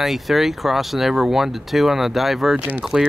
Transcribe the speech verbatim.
ninety-three, crossing over one to two on a diverging clear.